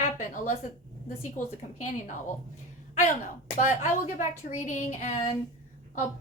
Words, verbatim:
happen unless it, the sequel is a companion novel. I don't know, but I will get back to reading, and I'll